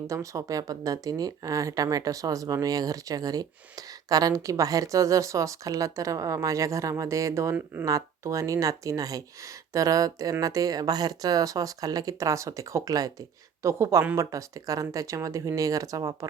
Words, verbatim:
एकदम सोप्या पद्धतीने टमॅटो सॉस बनवूया घरच्या घरी. कारण की बाहेरचा जर सॉस खाल्ला तर माझ्या घरामध्ये दोन नातू आणि नातीन आहे, तर त्यांना ते बाहेरचा सॉस खाल्ला की त्रास होते, खोकला येते. तो खूप आंबट असते कारण त्याच्यामध्ये व्हिनेगरचा वापर